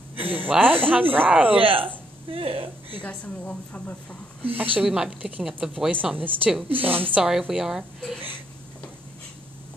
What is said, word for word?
What? How gross. Yeah. Yeah. You got some warm from a frog. Actually, we might be picking up the voice on this too, so I'm sorry if we are.